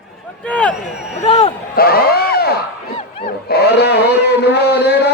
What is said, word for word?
అరే నువ్వు